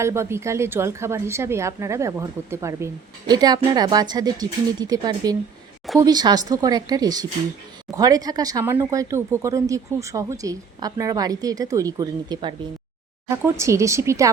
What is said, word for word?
সকাল বা বিকালে জলখাবার হিসাবে আপনারা ব্যবহার করতে পারবেন। এটা আপনারা বাচ্চাদের টিফিনে দিতে পারবেন। খুবই স্বাস্থ্যকর একটা রেসিপি। ঘরে থাকা সামান্য কয়েকটা উপকরণ দিয়ে খুব সহজেই আপনারা বাড়িতে এটা তৈরি করে নিতে পারবেন। আশা করছি রেসিপিটা